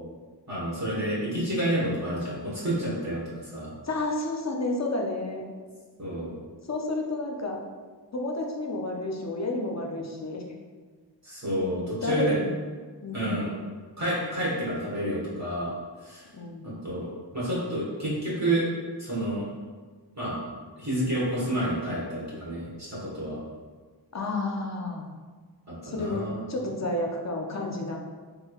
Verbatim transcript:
あの、それで行き違いなことバレちゃう。もう作っちゃったよとかさ。ああ、そうだね、そうだね。そう、そうするとなんか、友達にも悪いし、親にも悪いし、そう、途中誰、で、うん、うん、帰、帰ってから食べるよとか、うん、あと、まあちょっと結局、その、まあ、日付を起こす前に帰ったりとかね、したことはああ、あったそれでな。ちょっと罪悪感を感じた。